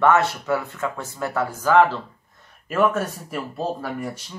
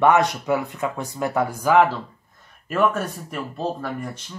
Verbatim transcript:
baixo para ela ficar com esse metalizado, eu acrescentei um pouco na minha tinta